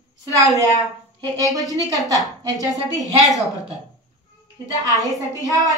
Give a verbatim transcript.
श्राव्या हे एकवचनी करतात यांच्यासाठी हॅज वापरतात. इथं आहे साठी हॅव